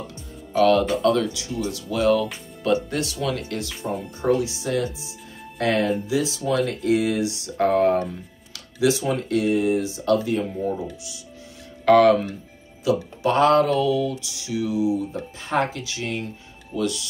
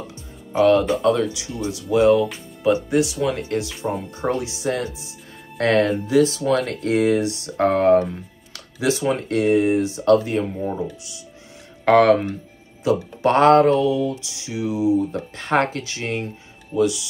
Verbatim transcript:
uh, the other two as well. But this one is from Curly Scents, and this one is um, this one is Of the Immortals. Um, the bottle to the packaging was